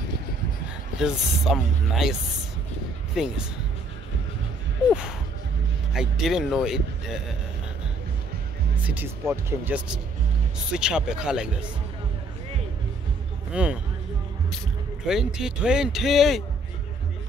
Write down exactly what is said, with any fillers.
There's some nice things. Oof. I didn't know it. Uh, City Sport can just switch up a car like this. Mm. twenty twenty.